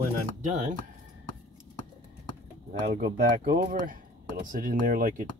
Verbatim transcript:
When I'm done, that'll go back over. It'll sit in there like it